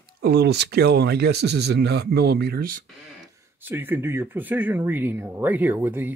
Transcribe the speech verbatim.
a little scale, and I guess this is in uh, millimeters. So you can do your precision reading right here with the